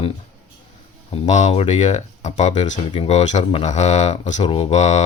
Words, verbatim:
அம்மாவுடைய அப்பா பேர் சொல்லிக்கோங்க. சர்மனஹா வசுரூபா